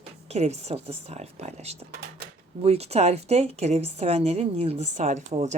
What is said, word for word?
kereviz salatası tarifi paylaştım. Bu iki tarifte kereviz sevenlerin yıldız tarifi olacak.